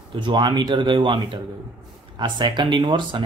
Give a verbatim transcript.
તો જો આ મીટર ગયું, આ મીટર ગયું, આ સેકન્ડ ઇનવર્સ અને